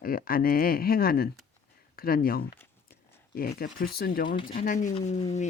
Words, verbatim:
안에 행하는 그런 영. 예, 그러니까 불순종은 하나님이